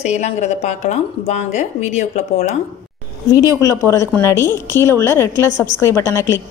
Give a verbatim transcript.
செய்யலாம்ங்கறத பார்க்கலாம் வாங்க வீடியோக்குள்ள போலாம் வீடியோக்குள்ள போறதுக்கு முன்னாடி கீழ உள்ள ரெட் கலர் subscribe பட்டனை கிளிக்